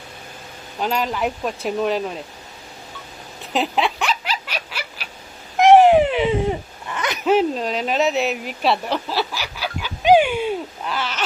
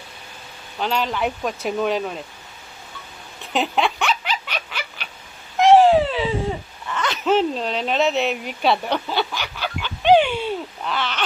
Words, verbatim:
ওনার live করছে নড়ে নড়ে। নড়ে নড়ে বিখ্যাত।